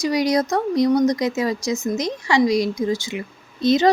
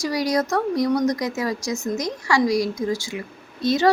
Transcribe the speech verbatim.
వీడియోతో మీ ముందుకైతే వచ్చేసింది హన్వి ఇంటి రుచులు. ఈరోజు